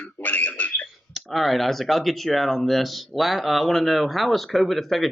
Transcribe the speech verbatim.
winning and losing. All right, Isaac, I'll get you out on this. La- uh, I want to know, how has COVID affected